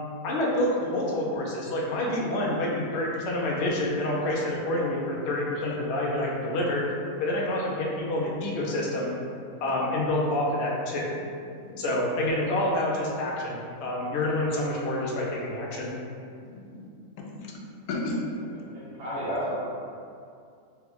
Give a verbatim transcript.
I might book multiple courses. So like my V one might be thirty percent of my vision, then I'll price it accordingly for thirty percent of the value that I can deliver. But then I can also get people in the ecosystem um, and build off of that too. So again, it's all about just action. Um, you're going to learn so much more just by taking action.